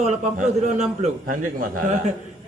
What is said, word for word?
delapan puluh tidak enam puluh. Anjing masalah.